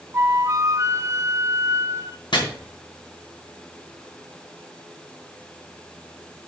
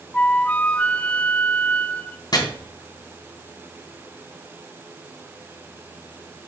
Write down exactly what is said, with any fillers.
(no speech)